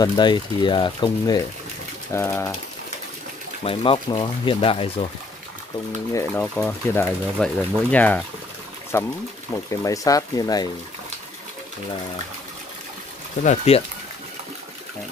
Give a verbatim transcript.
Gần đây thì công nghệ à, máy móc nó hiện đại rồi, công nghệ nó có hiện đại rồi, vậy là mỗi nhà sắm một cái máy sát như này là rất là tiện.